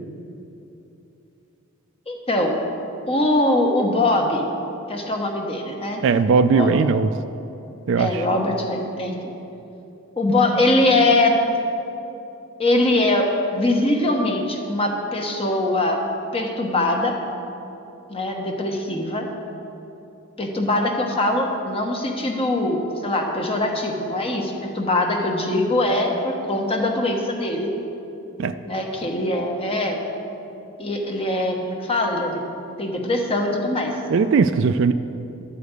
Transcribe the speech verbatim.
Então, o, o Bob, que acho que é o nome dele, né? É Bobby O, Reynolds, eu é, acho. Robert, é, enfim. O Bob, ele é, ele é visivelmente uma pessoa perturbada, né? Depressiva. Perturbada que eu falo não no sentido, sei lá, pejorativo, não é isso. Perturbada que eu digo é por conta da doença dele, É. né? Que ele é, é- e ele é, como fala, ele tem depressão e tudo mais. Ele tem esquizofrenia.